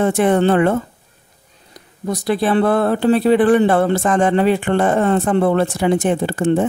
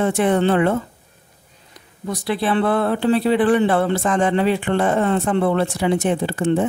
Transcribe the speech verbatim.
ചെയ്തെന്നുള്ളൂ. ബൂസ്റ്റൊക്കെ ആകുമ്പോൾ ഒട്ടുമിക്ക വീടുകളുണ്ടാവും. നമ്മൾ സാധാരണ വീട്ടിലുള്ള സംഭവങ്ങൾ വെച്ചിട്ടാണ് ചെയ്തെടുക്കുന്നത്.